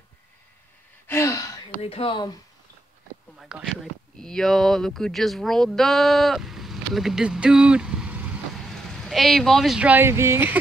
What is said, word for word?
Here they come. Oh my gosh, like, yo, look who just rolled up. Look at this dude. Hey, mom is driving.